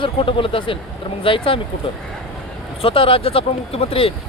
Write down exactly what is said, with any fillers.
जर खोटं बोलत असेल तर मग जायचं आम्ही कुठं? स्वतः राज्याचा मुख्यमंत्री